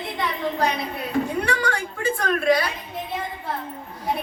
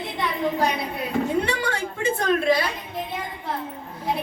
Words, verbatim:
இன்னுமா இப்படி சொல்ற?